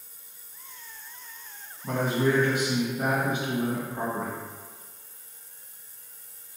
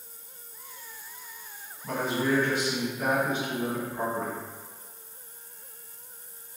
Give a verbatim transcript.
But as we have just seen, that is to limit property.